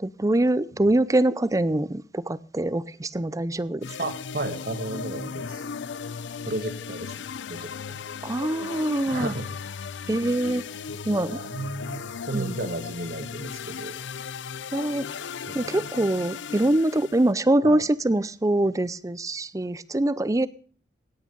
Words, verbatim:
ど, どういうどういう系の家電とかってお聞きしても大丈夫ですか？はい、あのプロジェクターです。ああ、ええー、今その時間が始めないとですけど。あ結構いろんなところ、今商業施設もそうですし、普通になんか家